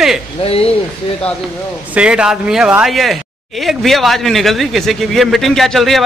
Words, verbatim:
नहीं, सेठ आदमी है। सेठ आदमी है भाई ये। एक भी आवाज नहीं निकल रही किसी की भी। ये मीटिंग क्या चल रही है भाई?